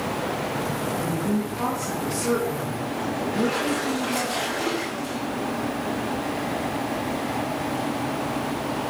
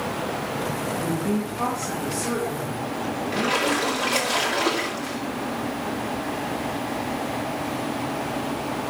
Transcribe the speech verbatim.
And he talks in a certain way.